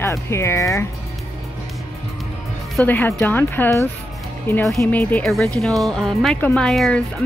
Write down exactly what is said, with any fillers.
up here. So they have Don Post. You know, he made the original uh, Michael Myers